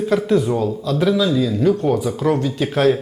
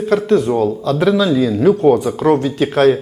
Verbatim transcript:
Кортизол, адреналін, глюкоза, кров відтікає.